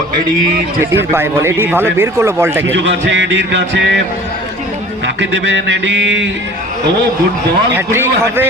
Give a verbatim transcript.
এডির পায়ে বল, এডি ভালো বের করলো বলটাকে। সুযোগ আছে এডির কাছে, কাকে দেবেন এডি? ও গুড বল, হ্যাট্রিক হবে।